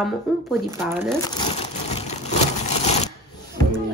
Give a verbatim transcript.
un po' di pane.